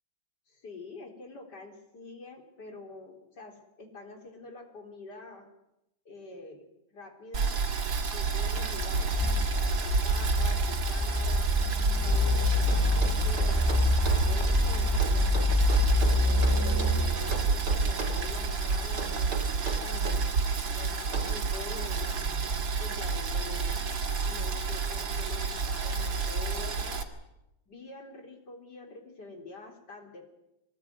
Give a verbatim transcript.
Sí, es que el local sigue, pero, o sea, s- están haciendo la comida eh, rápida de todos los lugares, salchipapa, picada, eh, hamburguesas, hamburguesas eh, de los lugares que habían estado antes, ¿verdad? De todos los demás. Y ya no, no sé por qué lo quitaron ahora. Bien rico, bien rico y se vendía bastante.